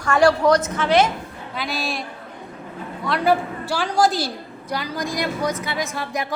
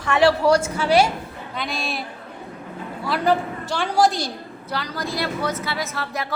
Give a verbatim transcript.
ভালো ভোজ খাবে, মানে অন্য জন্মদিন জন্মদিনে ভোজ খাবে সব। দেখো